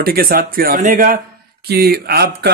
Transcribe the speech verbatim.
के साथ फिर बनेगा कि आपका